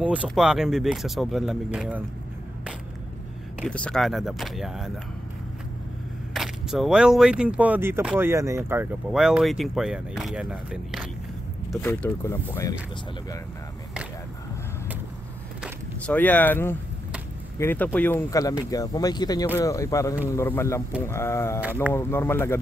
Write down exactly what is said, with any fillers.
Umusok po aking bibig sa sobrang lamig ngayon dito sa Canada po. Yan. So while waiting po dito po, yan eh, yung car ko po. While waiting po, yan, iyan natin, i-tour-tour ko lang po kayo rito sa lugar namin. Yan. So yan, ganito po yung kalamig. Kung makikita nyo po, ay parang normal lang pong uh, normal na gabi.